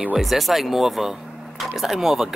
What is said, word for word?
Anyways, that's like more of a, it's like more of a